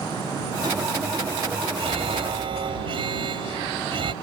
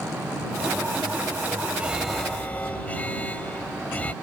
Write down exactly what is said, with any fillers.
(no speech)